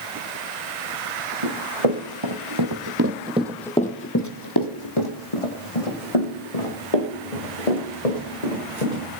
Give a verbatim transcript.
(no speech)